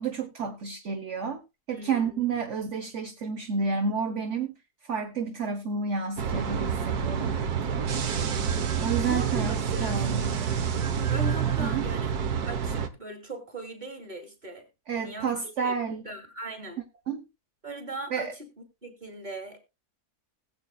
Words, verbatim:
Bu da çok tatlış geliyor. Hep Hı. kendimle özdeşleştirmişimdir. Yani mor benim farklı bir tarafımı yansıtıyor gibi hissediyorum. O yüzden kararsız kaldım. Böyle Hı hatta hı. böyle açık, böyle çok koyu değil de işte Evet, neon değil de pastel. aynen. Hı. Böyle daha Ve açık bir şekilde